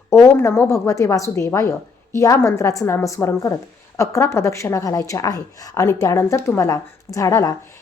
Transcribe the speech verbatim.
ओम नमो भगवते वासुदेवाय या मंत्राचं नामस्मरण करत अकरा प्रदक्षिणा घालायच्या आहे आणि त्यानंतर तुम्हाला झाडाला